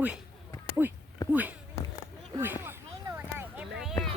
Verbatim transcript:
อุ้ยอุ้ยอุ้ยอุ้ย